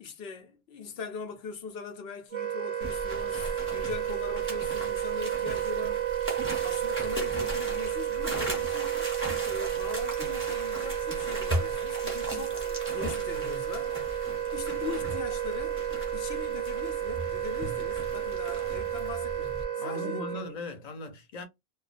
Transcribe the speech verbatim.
İşte Instagram'a bakıyorsunuz, arada belki YouTube'a bakıyorsunuz, güncel konulara bakıyorsunuz, insanlara ihtiyacı olan aslında konuya gidiyorsunuz. Bu e, bağlantı noktalarında çok şey yapıyorsunuz. Çok müşteriniz var. İşte bu ihtiyaçları içeriye dökebilirsiniz. Dökebilirsiniz. Bakın daha kayıttan bahsetmedim. Anladım, anladım. Evet, anladım. Yani